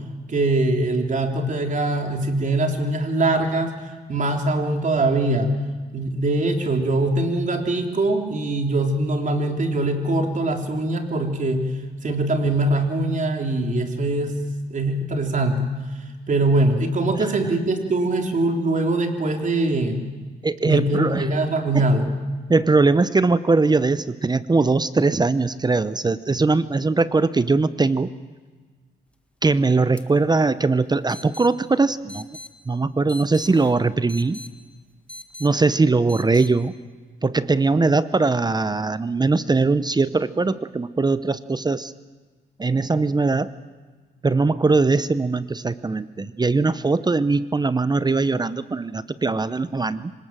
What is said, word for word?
que el gato tenga, si tiene las uñas largas, más aún todavía. De hecho, yo tengo un gatico y yo normalmente yo le corto las uñas porque siempre también me rasguña y eso es, es estresante. Pero bueno, ¿y cómo te sentiste tú, Jesús, luego después de, E- de El, que te pro- haya rasguñado? el problema es que no me acuerdo yo de eso. Tenía como dos, tres años, creo. O sea, es una, es un recuerdo que yo no tengo, que me lo recuerda, que me lo... tra- ¿A poco no te acuerdas? No, no me acuerdo. No sé si lo reprimí, no sé si lo borré yo, porque tenía una edad para al menos tener un cierto recuerdo, porque me acuerdo de otras cosas en esa misma edad, pero no me acuerdo de ese momento exactamente. Y hay una foto de mí con la mano arriba llorando con el gato clavado en la mano.